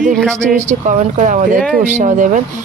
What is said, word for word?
মিষ্টি মিষ্টি কমেন্ট করে আমাদেরকে উৎসাহ দেবেন।